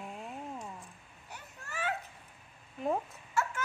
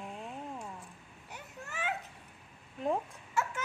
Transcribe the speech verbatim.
Look.